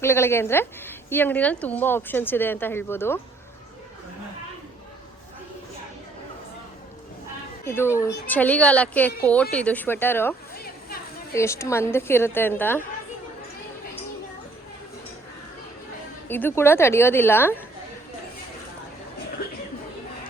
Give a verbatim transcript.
ಮಕ್ಕಳುಗಳಿಗೆ ಅಂದರೆ ಈ ಅಂಗಡಿನಲ್ಲಿ ತುಂಬ ಆಪ್ಷನ್ಸ್ ಇದೆ ಅಂತ ಹೇಳ್ಬೋದು. ಇದು ಚಳಿಗಾಲಕ್ಕೆ ಕೋಟ್, ಇದು ಸ್ವೆಟರು ಎಷ್ಟು ಮಂದಕ್ಕಿರುತ್ತೆ ಅಂತ. ಇದು ಕೂಡ ತಡೆಯೋದಿಲ್ಲ.